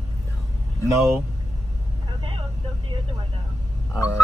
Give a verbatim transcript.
No. Okay, we'll still see you at the window. All right.